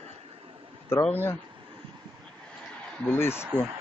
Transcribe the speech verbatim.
травня, близько